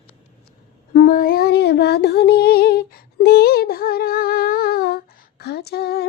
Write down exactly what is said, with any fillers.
মায়ারে বাঁধনে দিয়ে ধরা খাঁচার